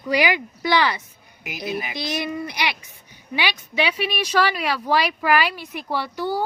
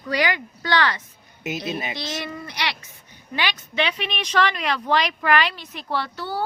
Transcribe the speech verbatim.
squared plus eighteen x. Next definition, we have y prime is equal to